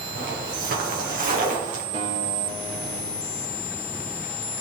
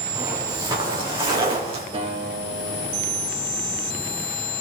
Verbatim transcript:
(no speech)